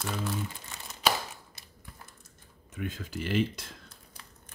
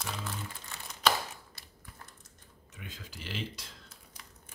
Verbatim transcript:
Boom. three fifty-eight.